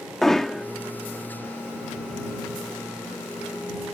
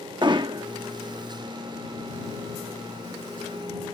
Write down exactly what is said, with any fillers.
(no speech)